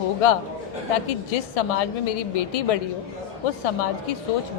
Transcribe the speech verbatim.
होगा ताकि जिस समाज में मेरी बेटी बड़ी हो उस समाज की सोच